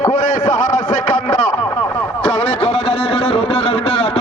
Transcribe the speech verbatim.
कोरे सहारा से कंधा चगले चौरा जाने रोटे